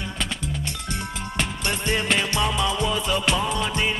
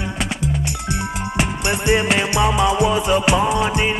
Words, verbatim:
Say my mama was a born in